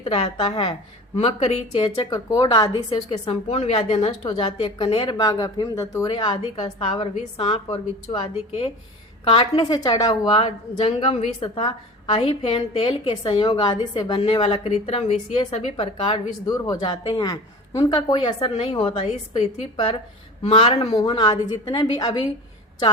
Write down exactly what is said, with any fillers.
रहता है। मकड़ी, चेचक और कोढ़ आदि से उसके संपूर्ण व्याधियां नष्ट हो जाती है। कनेर, बाघ, अफीम, धतूरे आदि का स्थावर विष, सांप और बिच्छू आदि के काटने से चढ़ा हुआ जंगम विष तथा अहिफेन तेल के संयोग आदि से बनने वाला कृत्रिम विष, ये सभी प्रकार विष दूर हो जाते हैं, उनका कोई असर नहीं होता। इस पृथ्वी पर मारण, मोहन आदि जितने भी अभी